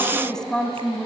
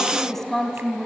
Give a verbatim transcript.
Wisconsin